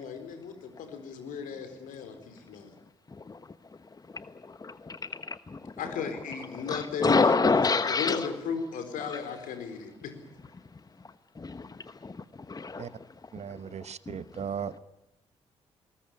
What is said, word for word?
Like, nigga, what the fuck is this weird ass smell I keep smelling? I couldn't eat nothing. If it was a fruit or salad, I couldn't eat it. Man, I can't have this shit, dog.